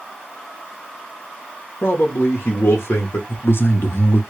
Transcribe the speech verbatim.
Probably he will think that it was I'm doing with